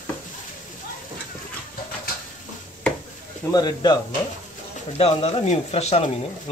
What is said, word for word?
இந்த மாதிரி ரெட்டாக வரணும். ரெட்டாக வந்தால் தான் மீன் ஃப்ரெஷ்ஷான மீன்.